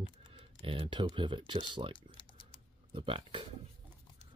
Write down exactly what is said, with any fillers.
and toe pivot just like the back.